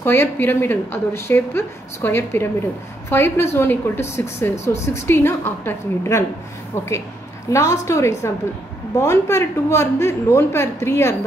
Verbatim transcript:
Square pyramidal, அதோட shape square pyramidal. Five plus one equal to six. So சிக்ஸ்டீனா octahedral. Okay, last ஒரு example. Bond பேர் டூவாக இருந்து lone pair த்ரீயாக இருந்தால்